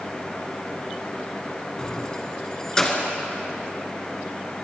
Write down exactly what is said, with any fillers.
(no speech)